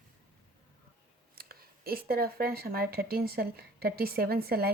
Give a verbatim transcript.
इस तरह फ्रेंड्स हमारा थर्टीन से थर्टी सेवन सिलाई